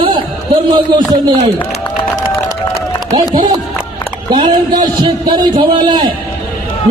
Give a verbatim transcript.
धर्मघोषणी आहे काय खरंच, कारण का शेतकरी खवळलाय.